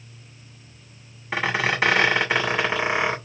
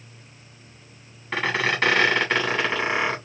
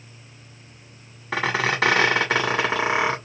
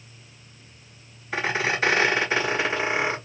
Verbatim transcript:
(no speech)